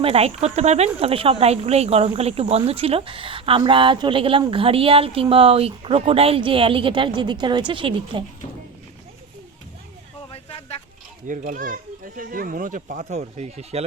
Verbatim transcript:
Ride করতে পারবেন, তবে সব রাইডগুলো এই গরমকালে একটু বন্ধ ছিল। আমরা চলে গেলাম ঘড়িয়াল কিংবা ওই ক্রোকোডাইল যে অ্যালিগেটার যে দিকটা রয়েছে সেই দিকটায়। এর গল্প মনে হচ্ছে পাথর সেই